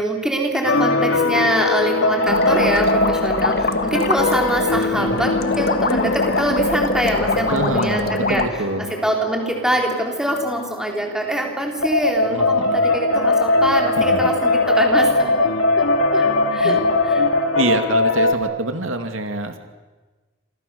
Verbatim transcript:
Mungkin ini karena konteksnya, eee, lingkungan kantor ya, profesional. Mungkin kalau sama sahabat, mungkin atau teman dekat kita lebih santai ya, Mas, ya ngomongnya kan kayak Betul. ngasih tahu temen kita gitu kan, pasti langsung-langsung aja kan, "Eh, apaan sih lu ngomong tadi kayak gitu nggak sopan," pasti kita langsung gitu kan, Mas. Iya, kalau misalnya sama temen atau misalnya